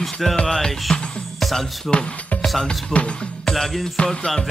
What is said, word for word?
Österreich, Salzburg, Salzburg, Klagenfurt am